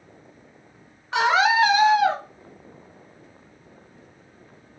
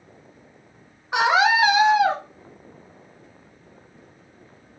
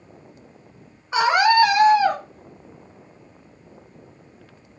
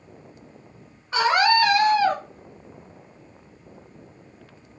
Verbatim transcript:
(no speech)